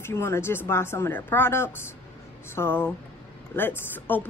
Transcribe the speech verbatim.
if you want to just buy some of their products. So let's open